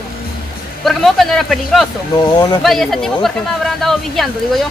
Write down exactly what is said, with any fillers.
Porque me dijo que no era peligroso. No, no es Vaya, peligroso. Ese tipo, ¿por qué me habrán andado vigiando? Digo yo.